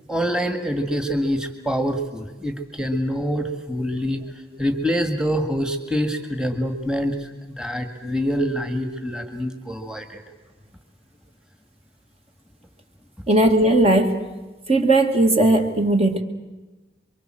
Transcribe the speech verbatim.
Online education is powerful. It cannot fully replace the holistic developments that real-life learning provided. In a real life, feedback is uh, immediate.